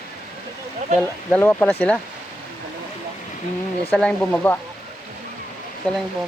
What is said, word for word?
Dal dalawa pala sila. Hmm, isa lang yung bumaba. Isa lang yung bumaba.